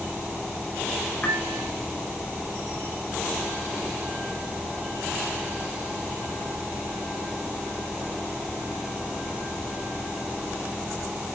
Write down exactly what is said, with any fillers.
(no speech)